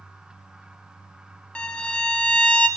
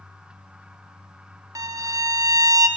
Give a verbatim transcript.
(no speech)